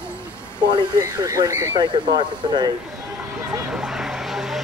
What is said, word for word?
Wally Dixon's win to say goodbye for today.